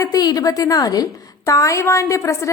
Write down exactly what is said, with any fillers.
രണ്ടായിരത്തി ഇരുപത്തിനാലിൽ തായ്വാന്റെ പ്രസിഡന്റ്